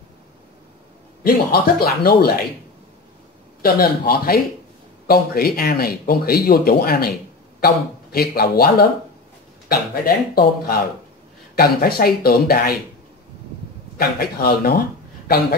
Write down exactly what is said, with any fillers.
Nhưng mà họ thích làm nô lệ, cho nên họ thấy con khỉ A này, con khỉ vua chủ A này công thiệt là quá lớn, cần phải đáng tôn thờ, cần phải xây tượng đài, cần phải thờ nó, cần phải